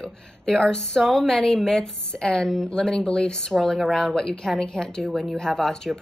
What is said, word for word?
There are so many myths and limiting beliefs swirling around what you can and can't do when you have osteoporosis.